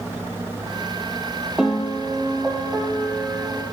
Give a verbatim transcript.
(no speech)